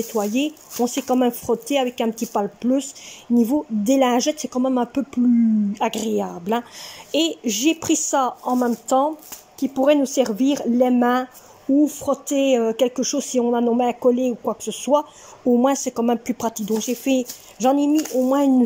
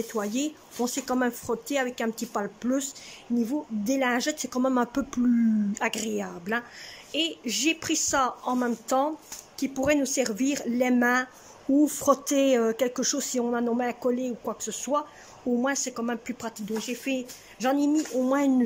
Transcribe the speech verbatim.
nettoyer, on s'est quand même frotté avec un petit poil plus. Niveau des lingettes, c'est quand même un peu plus agréable. Hein. Et j'ai pris ça en même temps qui pourrait nous servir les mains ou frotter euh, quelque chose si on a nos mains collées ou quoi que ce soit. Au moins, c'est quand même plus pratique. Donc, j'ai fait, j'en ai mis au moins une